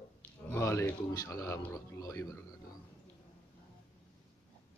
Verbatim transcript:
Waalaikumsalam warahmatullahi wabarakatuh.